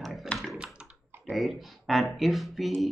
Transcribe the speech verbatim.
hyphen two, right? And if we